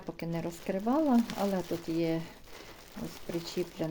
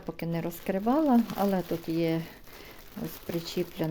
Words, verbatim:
Поки не розкривала, але тут є ось причіплена